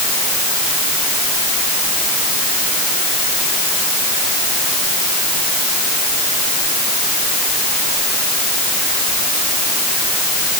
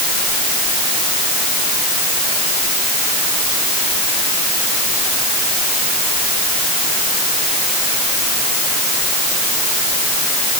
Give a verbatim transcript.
(no speech)